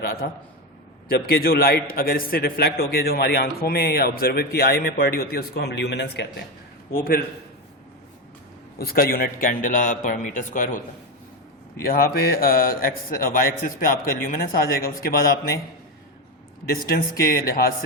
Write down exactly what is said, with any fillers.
रहा था, जबकि जो लाइट अगर इससे रिफ्लेक्ट होकर जो हमारी आंखों में या ऑब्जर्वर की आई में पड़ रही होती है उसको हम ल्यूमिनेंस कहते हैं। वो फिर उसका यूनिट कैंडेला पर मीटर स्क्वायर होता है। यहाँ पे एक्स वाई एक्सिस पे आपका ल्यूमिनेंस आ जाएगा। उसके बाद आपने डिस्टेंस के लिहाज से